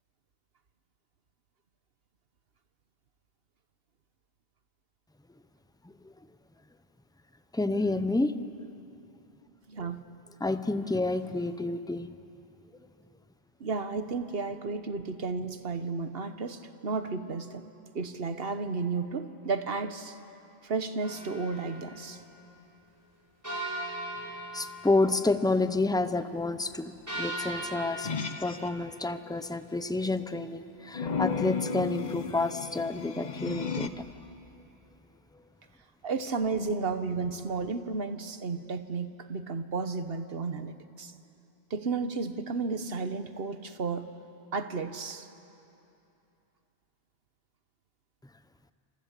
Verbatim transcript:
Can you hear me? Yeah. I think A I creativity. Yeah, I think A I creativity can inspire human artists, not replace them. It's like having a new tool that adds freshness to old ideas. Sports technology has advanced too, with sensors, performance trackers, and precision training. Athletes can improve faster with accurate data. It's amazing how even small improvements in technique become possible through analytics. Technology is becoming a silent coach for athletes.